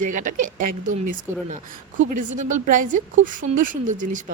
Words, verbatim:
জায়গাটাকে একদম মিস করো না। খুব রিজনেবল প্রাইসে খুব সুন্দর সুন্দর জিনিস পাবে।